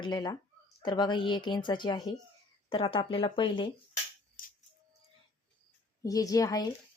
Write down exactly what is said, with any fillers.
काढलेला, तर बघा ही एक इंचाची आहे. तर आता आपल्याला पहिले हे जे आहे